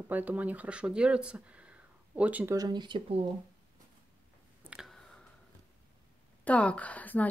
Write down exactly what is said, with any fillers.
поэтому они хорошо держатся. Очень тоже в них тепло. Так, значит.